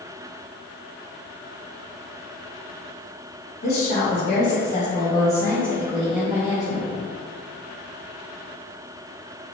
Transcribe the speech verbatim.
This shot was very successful both scientifically and financially.